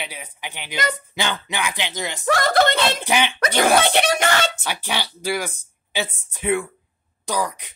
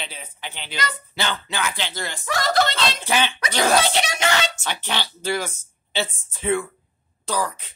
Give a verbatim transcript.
I can't do this. I can't do nope. this. No, no, I can't do this. We're all going I in. can't Whether do you this. like it or not. I can't do this. It's too dark.